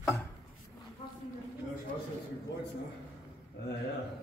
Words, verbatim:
Ja, schaust du jetzt wie Kreuz, ne? Ja, ja.